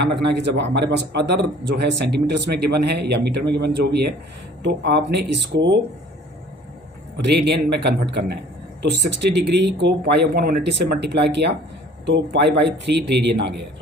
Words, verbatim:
ध्यान रखना कि जब हमारे पास अदर जो है सेंटीमीटर्स में गिवन है या मीटर में गिवन जो भी है, तो आपने इसको रेडियन में कन्वर्ट करना है। तो साठ डिग्री को पाई अपॉन वन एट्टी से मल्टीप्लाई किया तो पाई बाई थ्री रेडियन आ गया।